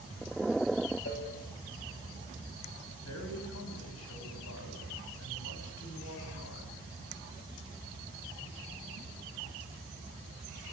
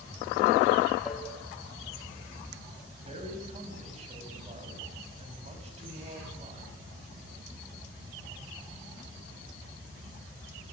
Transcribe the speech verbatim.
Very comely showed the barley, and much to more harm.